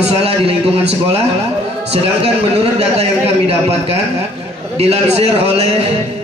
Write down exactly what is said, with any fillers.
masalah di lingkungan sekolah, sedangkan menurut data yang kami dapatkan dilansir oleh